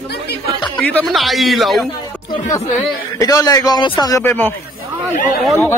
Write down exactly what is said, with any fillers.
Kita mo nakailaw. Ikaw, Lego, kamusta ang gabi mo? Ay, oo.